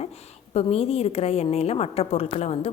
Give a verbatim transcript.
இப்போ மீதி இருக்கிற எண்ணெயில் மற்ற பொருட்களை வந்து